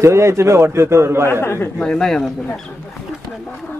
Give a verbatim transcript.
ചെറിയ ഓടിച്ചപ്പോ ഒരുപാട്